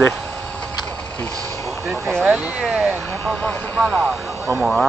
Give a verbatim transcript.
Desde ali é, não é pra você falar. Vamos lá.